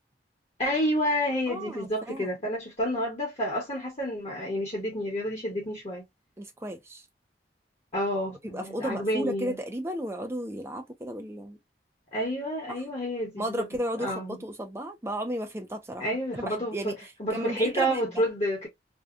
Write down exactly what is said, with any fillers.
ايوه، هي دي اه بالظبط عارفاها. كده، فانا شفتها النهارده، فاصلا حاسه ان مع- يعني شدتني الرياضه دي، شدتني شويه. السكواش اه بيبقى في اوضه مقفوله كده عجباني. تقريبا، ويقعدوا يلعبوا كده بال ايوه ايوه، صح، هي دي مضرب كده بالظبط، ويقعدوا اه. يخبطوا قصاد بعض. بقى عمري ما فهمتها بصراحه، ايوه، كنت بحب يخبطوا يعني. في- يخبطوا كان في من الحين كده الحيطه بحبها. وترد.